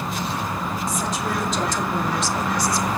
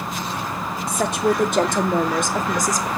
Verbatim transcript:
Such were the gentle murmurs of Missus